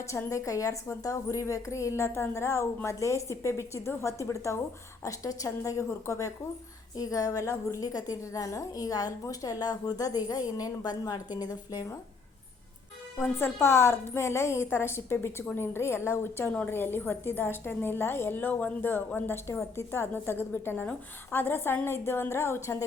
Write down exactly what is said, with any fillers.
ಚಂದ ಕೈಯಾಡ್ಸ್ಕೊಂತ ಹುರಿಬೇಕ್ರಿ. ಇಲ್ಲತ್ತಂದ್ರೆ ಅವು ಮೊದಲೇ ಸಿಪ್ಪೆ ಬಿಚ್ಚಿದ್ದು ಹೊತ್ತಿ ಬಿಡ್ತಾವು. ಅಷ್ಟೇ ಚೆಂದಾಗಿ ಹುರ್ಕೋಬೇಕು. ಈಗ ಅವೆಲ್ಲ ಹುರ್ಲಿಕತ್ತೀನಿ ರೀ ನಾನು. ಈಗ ಆಲ್ಮೋಸ್ಟ್ ಎಲ್ಲ ಹುರಿದದ್ದು. ಈಗ ಇನ್ನೇನು ಬಂದ್ ಮಾಡ್ತೀನಿ ಇದು ಫ್ಲೇಮ್. ಒಂದು ಸ್ವಲ್ಪ ಅರ್ಧ ಮೇಲೆ ಈ ಥರ ಸಿಪ್ಪೆ ಬಿಚ್ಕೊಂಡಿನಿ ರೀ. ಎಲ್ಲ ಹುಚ್ಚಾಗ ನೋಡ್ರಿ, ಎಲ್ಲಿ ಹೊತ್ತಿದ್ದ ಅಷ್ಟೇನಿಲ್ಲ, ಎಲ್ಲೋ ಒಂದು ಒಂದಷ್ಟೇ ಹೊತ್ತಿತ್ತು, ಅದನ್ನ ತೆಗೆದುಬಿಟ್ಟೆ ನಾನು. ಆದ್ರೆ ಸಣ್ಣ ಇದ್ದವು ಅಂದ್ರೆ ಅವು ಚಂದ